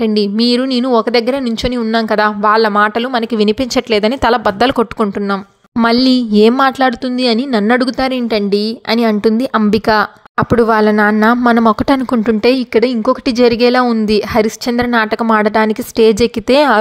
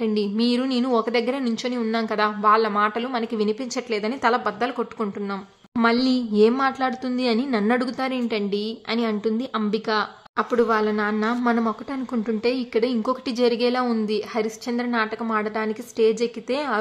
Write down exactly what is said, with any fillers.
అండి మీరు నేను ఒక దగ్గర నించొని ఉన్నాం కదా, వాళ్ళ మాటలు మనకి వినిపించట్లేదని తల బద్దలు కొట్టుకుంటున్నాం. మళ్ళీ ఏం మాట్లాడుతుంది అని నన్ను అడుగుతారేంటండి అని అంటుంది అంబిక. అప్పుడు వాళ్ళ నాన్న, మనం ఒకటి అనుకుంటుంటే ఇక్కడ ఇంకొకటి జరిగేలా ఉంది. హరిశ్చంద్ర నాటకం ఆడటానికి స్టేజ్ ఎక్కితే